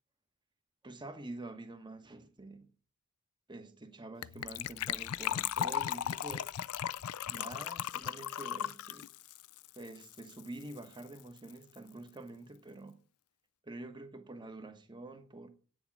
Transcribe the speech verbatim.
Pues ha habido, ha habido más, este este, chavas que me han tentado por redes, incluso más, que me han hecho, este este, subir y bajar de emociones tan bruscamente, pero pero yo creo que por la duración, por